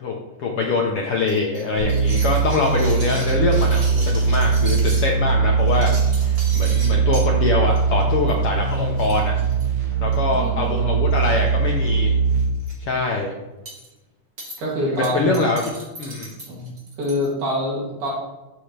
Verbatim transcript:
ถูกถูกประโยชน์อยู่ในทะเลอะไรอย่างนี้ก็ต้องลองไปดูเนื้อเนื้อเรื่องมันสนุกมากคือตื่นเต้นมากนะเพราะว่าเหมือนเหมือนตัวคนเดียวอ่ะต่อสู้กับสายลับขององค์กรอ่ะแล้วก็อาวุธอาวุธอะไรอ่ะก็ไม่มีใช่ก็คือเป็นเรื่องราวคือตอนตอน